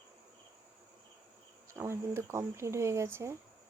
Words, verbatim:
আমার কিন্তু কমপ্লিট হয়ে গেছে।